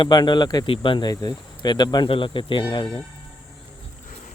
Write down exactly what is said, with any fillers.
బండి వాళ్ళకైతే ఇబ్బంది అవుతుంది, పెద్ద బండి వాళ్ళకైతే ఏం కాదు కానీ